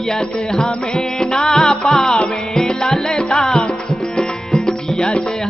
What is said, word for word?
जियत हमें ना पावे ललता, जियत